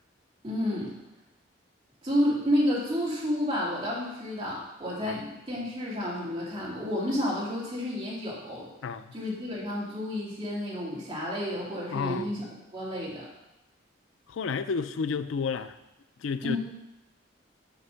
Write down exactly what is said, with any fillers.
嗯，租那个租书吧，我倒是知道，我在电视上什么的看过。我们小的时候其实也有，啊就是基本上租一些那个武侠类的，或者是言情小啊，说类的。后来这个书就多了，就就嗯，